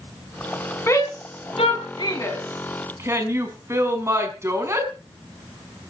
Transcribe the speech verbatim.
Mister Penis, can you fill my donut?